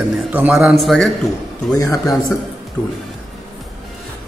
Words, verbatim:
करने हैं, तो हमारा आंसर आ गया टू, तो वही यहाँ पे आंसर टू लिखना है।